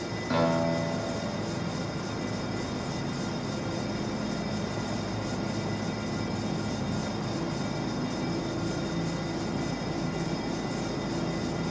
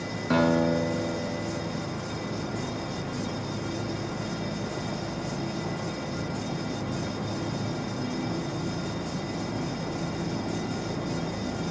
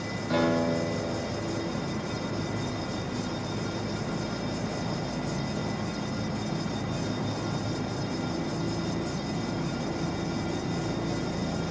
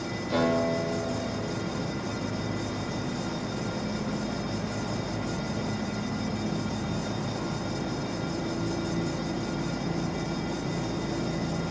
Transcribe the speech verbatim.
(no speech)